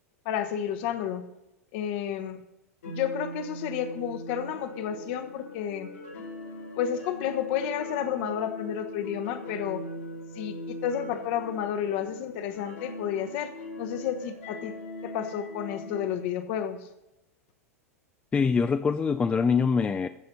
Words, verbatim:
para seguir usándolo. Eh, yo creo que eso sería como buscar una motivación porque pues es complejo, puede llegar a ser abrumador aprender otro idioma, pero si quitas el factor abrumador y lo haces interesante, podría ser. No sé si a ti, a ti te pasó con esto de los videojuegos. Sí, yo recuerdo que cuando era niño me